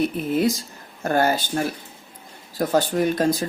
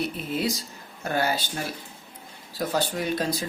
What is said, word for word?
is rational. So first we will consider